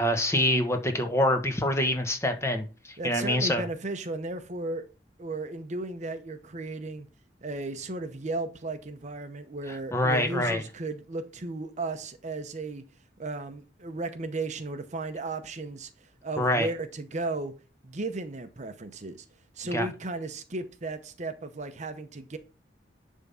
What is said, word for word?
uh, see what they can order before they even step in. That's you know what I mean? So beneficial, and therefore, or in doing that, you're creating a sort of Yelp-like environment where right, users right. could look to us as a, um, a recommendation or to find options of right. where to go given their preferences. So yeah. we kind of skipped that step of like having to get